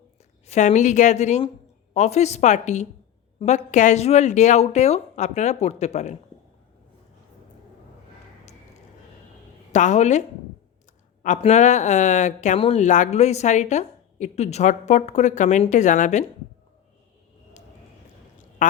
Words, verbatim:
Family gathering, office party বা casual day আউটেও আপনারা পরতে পারেন। তাহলে আপনারা কেমন লাগলো এই শাড়িটা একটু ঝটপট করে কমেন্টে জানাবেন।